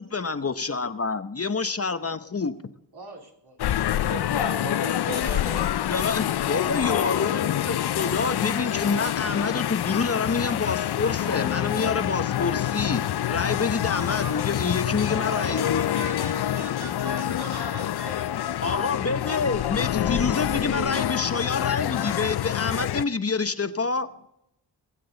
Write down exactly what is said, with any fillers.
به من گفت شهروند، یه مش شهروند خوب. باش ببین که من احمد رو تو گروه دارم میگم باسپورسه، منو میاره باسپورسی، رای بدید احمد. میگه این یکی میگه من رای آقا بده مهدی فیروزه میگه من رای به شایان رای میدی، به احمد نمیدی بیارش دفاع.